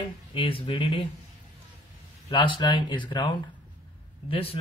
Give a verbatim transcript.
is V D D, last line is ground. This